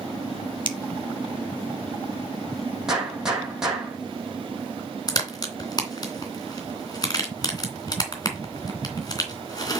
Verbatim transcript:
(no speech)